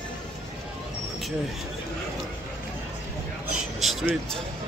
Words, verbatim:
Okay, Street.